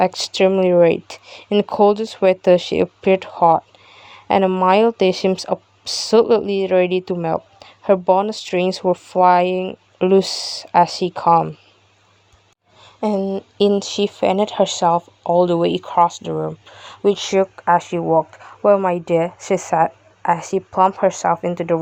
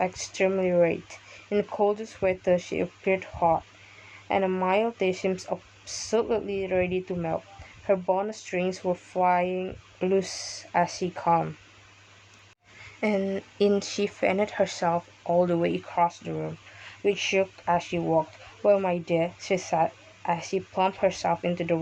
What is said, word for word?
extremely red. In coldest weather she appeared hot, and a mild day seems absolutely ready to melt. Her bowstrings were flying loose as she came, and in she fainted herself all the way across the room, which shook as she walked. "Well, my dear," she said, as she plumped herself into the